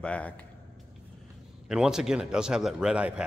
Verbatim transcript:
back. And once again, it does have that red eye pattern.